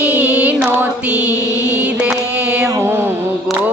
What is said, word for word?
નહોતી રે હું ગો